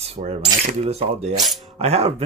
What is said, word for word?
for it. Man. I could do this all day. I, I have been